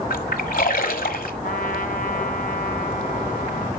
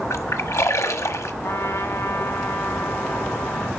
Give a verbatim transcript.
(no speech)